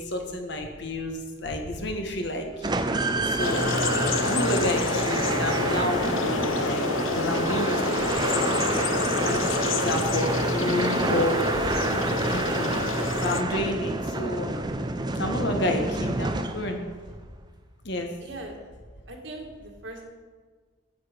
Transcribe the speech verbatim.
sorting my bills. Like it's when you feel like so no longer a kid. I'm now like because I'm being responsible. So I'm doing it. So I'm no longer a kid. I'm grown. Yes. Yeah, I think the first